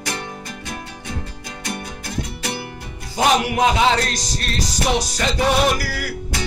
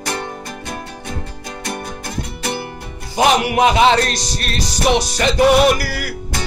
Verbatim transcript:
Θα μου μαγαρίσεις το σεντόνι